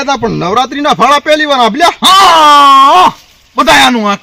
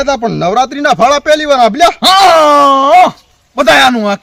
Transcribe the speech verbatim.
પણ નવરાત્રી ના ફાળા પહેલી વાર આપ્યા. હા બધા આનું